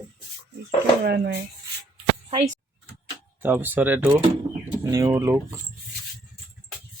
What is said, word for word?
তাৰপিছত এইটো new look